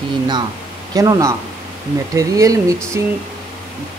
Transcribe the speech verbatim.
কি না, কেননা ম্যাটেরিয়াল মিক্সিং